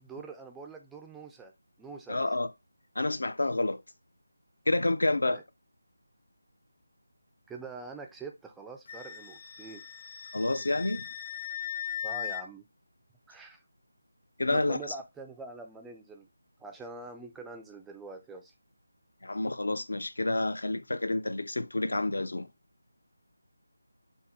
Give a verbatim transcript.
دور انا بقول لك دور نوسة نوسة اه بس. اه انا سمعتها غلط. كده كام كام بقى؟ طيب كده انا كسبت خلاص، فرق نقطتين. خلاص يعني. اه يا عم، كده انا اللي نبقى هكسب. نلعب تاني بقى لما ننزل، عشان انا ممكن انزل دلوقتي اصلا. يا عم خلاص ماشي كده، خليك فاكر انت اللي كسبت وليك عندي عزومة.